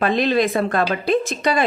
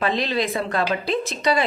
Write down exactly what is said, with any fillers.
పల్లీలు వేసాం కాబట్టి చిక్కగా